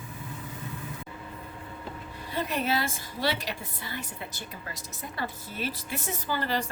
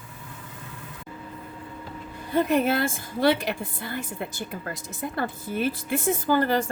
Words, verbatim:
Okay guys, look at the size of that chicken breast. Is that not huge? This is one of those